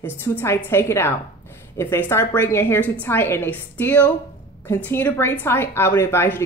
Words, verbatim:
it's too tight, take it out. If they start braiding your hair too tight and they still continue to braid tight, I would advise you to